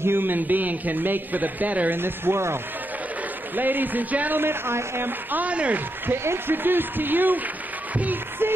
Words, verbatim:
human being can make for the better in this world. Ladies and gentlemen, I am honored to introduce to you Pete Seeger.